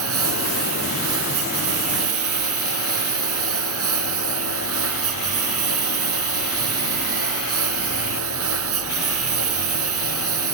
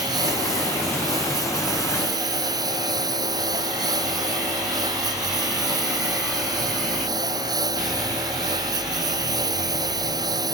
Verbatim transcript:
(no speech)